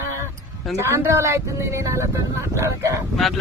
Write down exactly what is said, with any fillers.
చాలా రోజులు అవుతుంది నేను వాళ్ళతో మాట్లాడక.